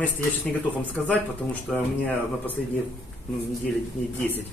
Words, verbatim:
Я сейчас не готов вам сказать, потому что у меня на последние ну, недели, дней десять